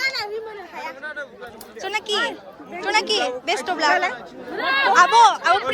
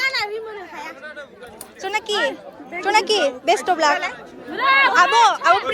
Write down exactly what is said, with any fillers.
Chonaki, Chonaki, best of luck. Abo, abo.